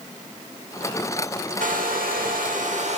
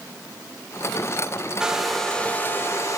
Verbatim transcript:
(no speech)